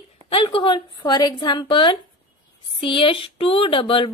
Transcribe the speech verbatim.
alcohol. For example, C H two double